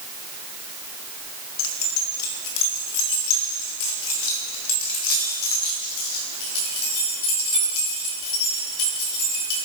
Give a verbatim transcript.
(no speech)